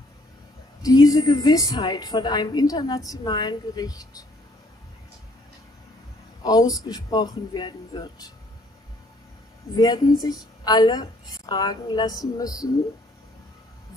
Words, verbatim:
diese Gewissheit von einem internationalen Gericht ausgesprochen werden wird, werden sich alle fragen lassen müssen,